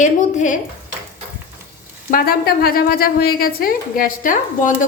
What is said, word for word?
এর মধ্যে বাদামটা ভাজা ভাজা হয়ে গেছে, গ্যাসটা বন্ধ